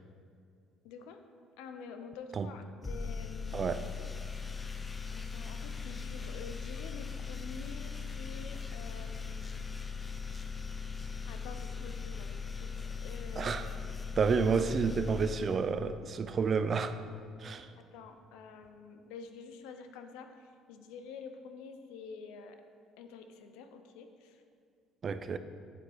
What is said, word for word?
De quoi? Ah, mais mon top Ton trois des Ouais. alors en fait, je je je dirais le premier c'est, hem attends, c'est trop dur là, Tu as vu, moi aussi j'étais tombé sur, heu, ce problème-là. Attends, hem, beh, je vais juste choisir comme ça. Je dirais le premier c'est, heu, Hunter x Hunter, OK. OK.